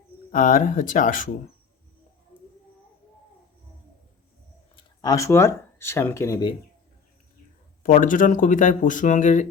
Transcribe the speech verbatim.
আর হচ্ছে আশু, আশু আর শ্যামকে নেবে। পর্যটন কবিতায় পশ্চিমবঙ্গের